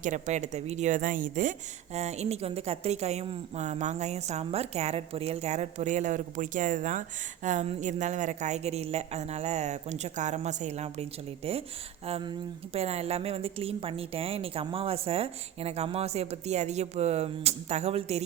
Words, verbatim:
வைக்கிறப்ப எடுத்த வீடியோ தான் இது. இன்றைக்கி வந்து கத்திரிக்காயும் மாங்காயும் சாம்பார், கேரட் பொரியல். கேரட் பொரியல் அவருக்கு பிடிக்காது தான், இருந்தாலும் வேறு காய்கறி இல்லை, அதனால் கொஞ்சம் காரமாக செய்யலாம் அப்படின்னு சொல்லிட்டு இப்போ நான் எல்லாமே வந்து க்ளீன் பண்ணிட்டேன். இன்றைக்கி அமாவாசை. எனக்கு அமாவாசையை பற்றி அதிக தகவல் தெரியும்